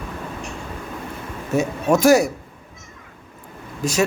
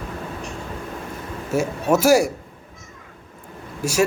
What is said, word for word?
অতএব বিষয়